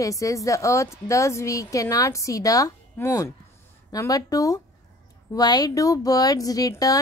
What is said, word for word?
faces the earth, thus we cannot see the moon. Number two, why do birds return